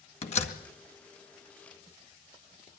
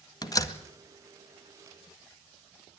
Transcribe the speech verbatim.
(no speech)